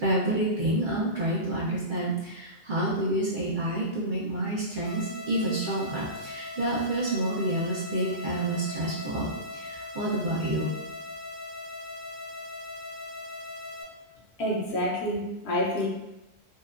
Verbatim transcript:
everything. I'm trying to understand how to use A I to make my strengths even stronger. That feels more realistic and less stressful. What about you? Exactly, I feel